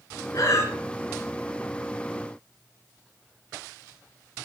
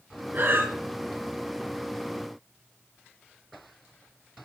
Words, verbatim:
(no speech)